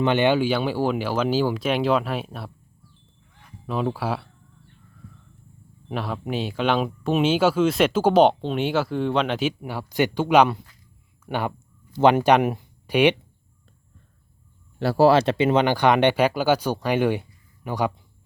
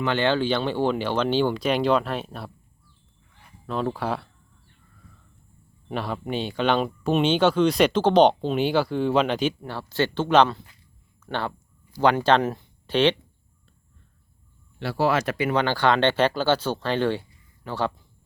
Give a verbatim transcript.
มาแล้วหรือยังไม่โอนเดี๋ยววันนี้ผมแจ้งยอดให้นะครับน้องลูกค้านะครับนี่กำลังพรุ่งนี้ก็คือเสร็จทุกกระบอกพรุ่งนี้ก็คือวันอาทิตย์นะครับเสร็จทุกลำนะครับวันจันทร์เทสแล้วก็อาจจะเป็นวันอังคารได้แพ็คแล้วก็สุกให้เลยนะครับ